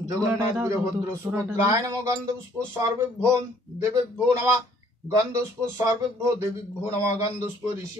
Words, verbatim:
জগন্নাথ বীরভদ্র সুভদ্রায় নমঃ গন্ধপুষ্প সর্বেভ্যো দেবেভ্যো নমঃ গন্ধপুষ্প সর্বেভ্যো দেবীভ্যো নমঃ গন্ধপুষ্প ঋষি